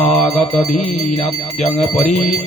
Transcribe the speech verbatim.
आगत दीनात्यं परि